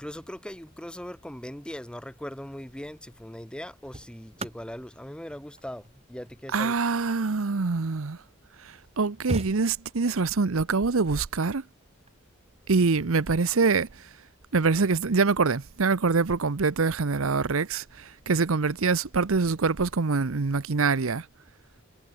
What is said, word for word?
Incluso creo que hay un crossover con Ben diez, no recuerdo muy bien si fue una idea o si llegó a la luz. A mí me hubiera gustado. ¿Ya te quedas Ah, ahí? Ok, tienes, tienes razón. Lo acabo de buscar y me parece, me parece que está, ya me acordé, ya me acordé por completo de Generador Rex, que se convertía su, parte de sus cuerpos como en, en maquinaria.